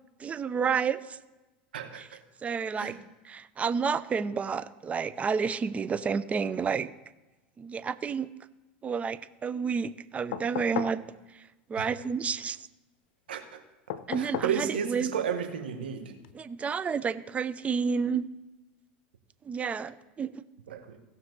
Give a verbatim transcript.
Rice. So like I'm laughing, but like I literally do the same thing. Like yeah, I think for like a week I've definitely had rice and cheese. And then but I had it's, it with. It's got everything you need. It does, like protein. Yeah. Exactly.